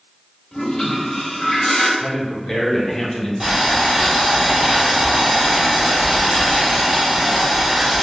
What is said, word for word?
Having prepared at Hampton Institute